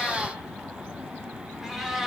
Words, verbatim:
(no speech)